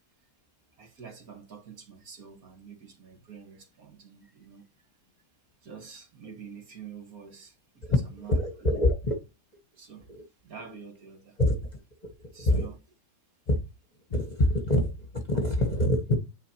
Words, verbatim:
I feel as if I'm talking to myself and maybe it's my brain responding, you know, just maybe in a female voice because I'm not recording. So that way or the other, it is well.